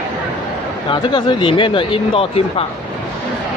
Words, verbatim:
啊，这个是里面的 Indoor Theme Park。